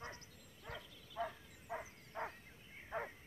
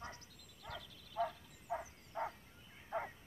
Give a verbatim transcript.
(no speech)